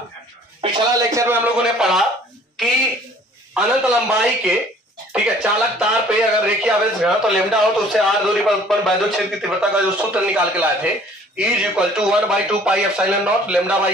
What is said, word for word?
पिछला लेक्चर में हम लोगों ने पढ़ा कि अनंत लंबाई के ठीक है चालक तार पे अगर रेखीय आवेश घन तो लेमडा हो तो उससे आर दूरी पर उत्पन्न वैद्युत क्षेत्र की तीव्रता का जो सूत्र निकाल के लाए थे, E is equal to one by two pi epsilon not lambda by